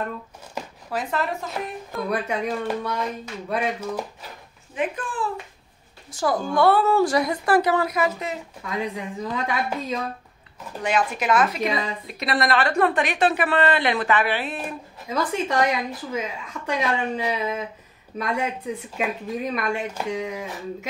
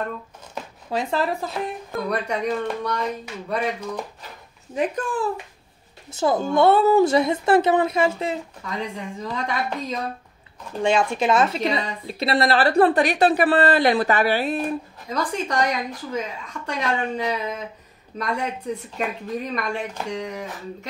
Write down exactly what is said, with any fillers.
وين صاروا صحيح؟ ورت عليهم المي وبردوا. ليكو ما شاء الله مجهزتهم كمان خالتي. على جهزوها تعبيهم. الله يعطيك العافية. كنا كنا بدنا نعرض لهم طريقتهم كمان للمتابعين. بسيطة يعني، شو حطينا لهم معلقة سكر كبيرة، معلقة